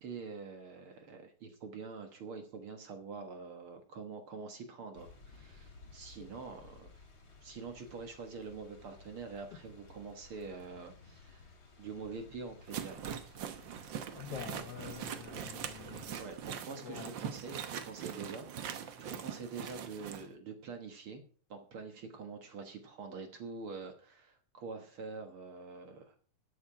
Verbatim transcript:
Et euh, il faut bien, tu vois, il faut bien savoir euh, comment, comment s'y prendre. Sinon, euh, sinon, tu pourrais choisir le mauvais partenaire et après vous commencez euh, du mauvais pied, on peut dire. Bon, Ouais. Donc moi, ce que je te conseille, je te conseille déjà, je te conseille déjà de, de planifier. Donc planifier comment tu vas t'y prendre et tout, euh, quoi faire, euh,